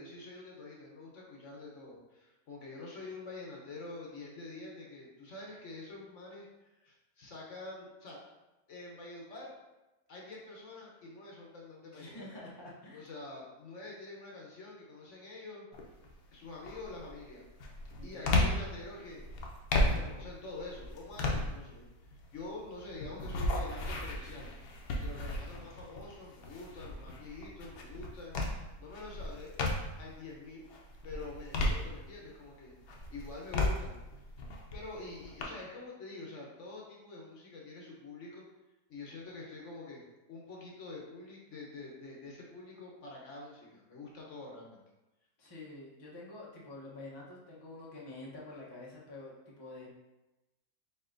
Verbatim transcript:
sí soy un de todito, a mí me gusta escuchar de todo. Como que yo no soy un vallenatero diez de diez de que tú sabes que esos manes sacan, o sea, en Valledupar hay diez personas y nueve son cantantes vallenatos. O sea, nueve tienen una canción que conocen ellos, sus amigos, la familia. Y hay vallenateros que conocen todo eso. ¿Cómo hacen? No sé. Yo, no sé, digamos que soy un vallenato provincial. Los vallenatos más famosos me gustan, los más viejitos me gustan. No me lo sabré al diez mil, pero me ¿me entiendes? Como que igual me gusta. Pero, y, y, o sea, es como te digo, o sea, todo tipo de música tiene su público y yo siento que estoy como que un poquito de, public, de, de, de, de ese público para cada música. Me gusta todo realmente. Sí, yo tengo, tipo, los vallenatos, tengo uno que me entra por la cabeza, pero tipo de